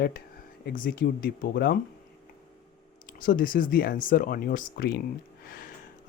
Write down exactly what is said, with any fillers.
Let execute the program. So this is the answer on your screen.